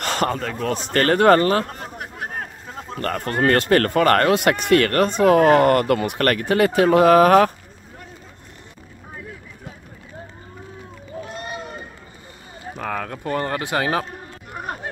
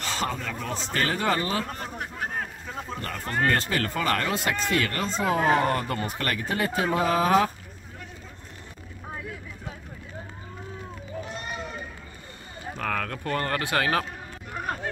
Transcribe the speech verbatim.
Ja, det går stille i duellene. Det er for så mye å spille for. Det er jo seks fire, så dommeren skal legge til litt til her. Nære på en redusering da.